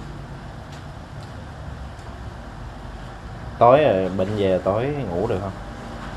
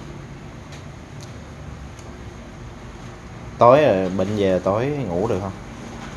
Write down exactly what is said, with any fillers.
Tối bệnh về tối ngủ được không?